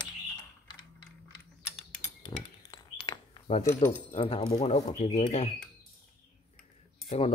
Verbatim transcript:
Và tiếp tục tháo bốn con ốc ở phía dưới ra. Thế còn